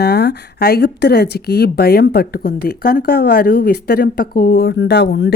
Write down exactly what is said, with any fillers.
ఐగుప్తు రాజుకి భయం పట్టుకుంది కనుక వారు విస్తరింపకుండా ఉండే